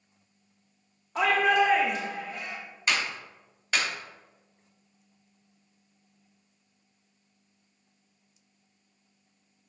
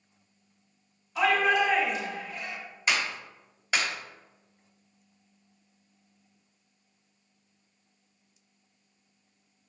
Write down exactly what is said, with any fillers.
Are you ready?